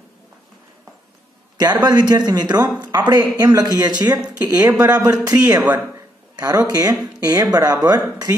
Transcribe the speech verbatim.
ત્યારબાદ વિદ્યાર્થી મિત્રો આપણે એમ લખીએ છીએ કે a બરાબર થ્રી એ વન. ધારો કે a બરાબર થ્રી